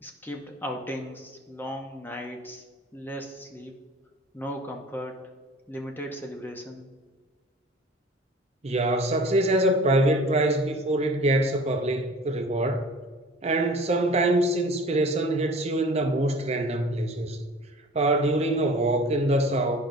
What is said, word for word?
Skipped outings, long nights, less sleep, no comfort, limited celebration. Yeah, success has a private price before it gets a public reward. And sometimes inspiration hits you in the most random places. Uh, during a walk in the south,